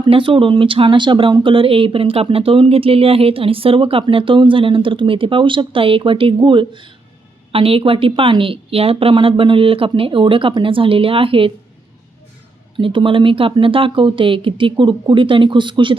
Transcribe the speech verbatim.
कापण्या सोडून मी छान अशा ब्राऊन कलर येईपर्यंत कापण्या तळून घेतलेल्या आहेत आणि सर्व कापण्या तळून झाल्यानंतर तुम्ही इथे पाहू शकता एक वाटी गूळ आणि एक वाटी पाणी या प्रमाणात बनवलेल्या कापण्या एवढ्या कापण्या झालेल्या आहेत. आणि तुम्हाला मी कापण्या दाखवते किती कुडकुडीत आणि खुसखुशीत